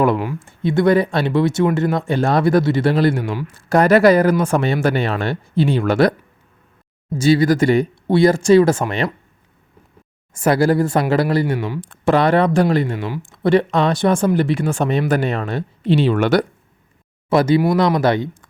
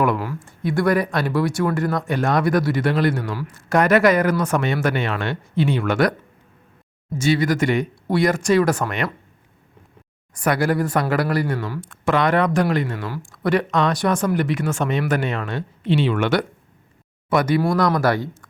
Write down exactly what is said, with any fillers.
ോളവും ഇതുവരെ അനുഭവിച്ചുകൊണ്ടിരുന്ന എല്ലാവിധ ദുരിതങ്ങളിൽ നിന്നും കരകയറുന്ന സമയം തന്നെയാണ് ഇനിയുള്ളത്. ജീവിതത്തിലെ ഉയർച്ചയുടെ സമയം. സകലവിധ സങ്കടങ്ങളിൽ നിന്നും പ്രാരാബ്ധങ്ങളിൽ നിന്നും ഒരു ആശ്വാസം ലഭിക്കുന്ന സമയം തന്നെയാണ് ഇനിയുള്ളത്. പതിമൂന്നാമതായി